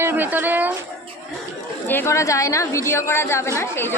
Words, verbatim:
এর ভেতরে এ করা যায় না, ভিডিও করা যাবে না, সেই